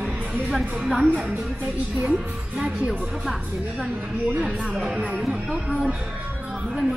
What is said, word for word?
Mỹ Vân cũng đón nhận những cái ý kiến đa chiều của các bạn để Mỹ Vân muốn là làm một ngày nó tốt hơn. Mỹ Vân muốn